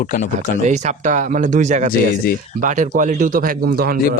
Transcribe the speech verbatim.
ফুটকানো ফুটকানো এই সাপটা মানে দুই জায়গাতে আছে। বাটের কোয়ালিটিও তো একদম দহন